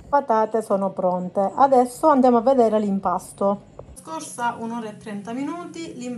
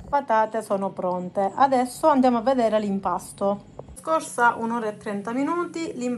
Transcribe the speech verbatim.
patate sono pronte. Adesso andiamo a vedere l'impasto. Scorsa un'ora e trenta minuti,